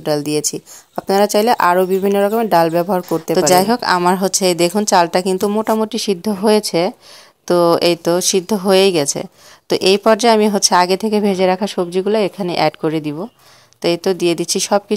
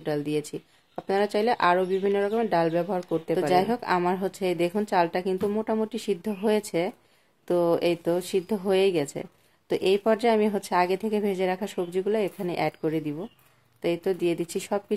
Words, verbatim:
ডাল দিয়েছি। আপনারা চাইলে আরও বিভিন্ন রকমের ডাল ব্যবহার করতে পারেন। যাই হোক, আমার হচ্ছে এই দেখুন চালটা কিন্তু মোটামুটি সিদ্ধ হয়েছে। তো এই তো সিদ্ধ হয়েই গেছে। তো এই পর্যায়ে আমি হচ্ছে আগে থেকে ভেজে রাখা সবজিগুলো এখানে অ্যাড করে দিব। তো এই তো দিয়ে দিচ্ছি সব